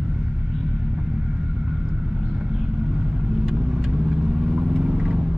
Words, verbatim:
(no speech)